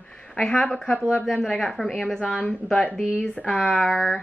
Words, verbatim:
I have a couple of them that I got from Amazon, but these are